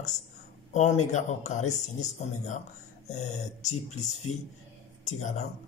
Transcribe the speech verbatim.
Oméga au carré sinus oméga euh, t plus phi est égal à